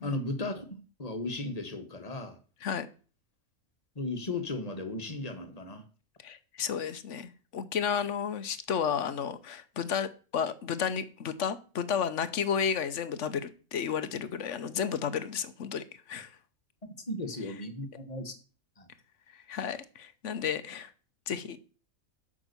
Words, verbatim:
あの豚が美味しいんでしょうから、はい。そういう小腸まで美味しいんじゃないかな。そうですね。沖縄の人は、あの、豚は、豚に、豚豚は鳴き声以外全部食べるって言われてるぐらい、あの、全部食べるんですよ、本当に。そうですよ、みんな大好き。はい。はい。なんで、ぜひ、